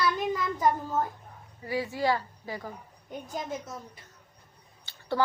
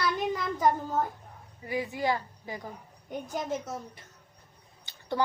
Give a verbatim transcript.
নাম জানো মই রেজিয়া বেগম রেজিয়া বেগম